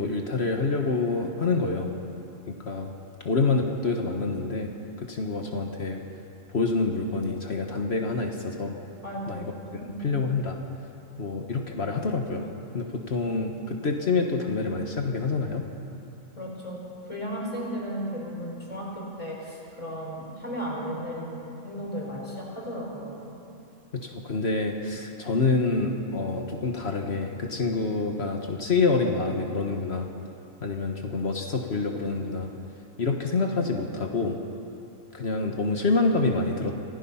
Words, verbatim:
일탈을 하려고 하는 거예요. 그러니까 오랜만에 복도에서 만났는데 그 친구가 저한테 보여주는 물건이 자기가 담배가 하나 있어서 나 이거 피려고 한다 뭐 이렇게 말을 하더라고요. 근데 보통 그때쯤에 또 담배를 많이 시작하긴 하잖아요. 그렇죠. 불량 학생들은 대부분 중학교 때 그런 하면 안 되는 행동들을 많이 시작하더라고요. 그렇죠. 근데 저는 어, 조금 다르게 그 친구가 좀 치기 어린 마음에 그러는구나 아니면 조금 멋있어 보이려고 그러는구나 이렇게 생각하지 못하고 그냥 너무 실망감이 많이 들었어요.